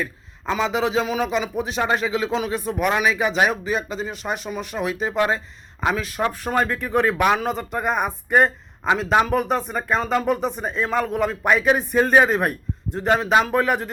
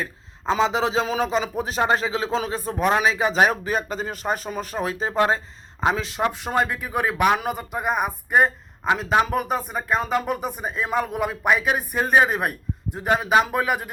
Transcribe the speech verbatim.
আমাদেরও যে মনে করেন পঁচিশ আঠাশ এগুলি কোনো কিছু ভরা নেই কা, যাই হোক দুই একটা জিনিস হয় সমস্যা হইতে পারে। আমি সব সময় বিক্রি করি বান্ন হাজার টাকা। আজকে আমি দাম বলতে পারছি না, কেন দাম বলতে পারছি না, এই মালগুলো আমি পাইকারি সেল দিয়ে দিই ভাই। যদি আমি দাম বললে যদি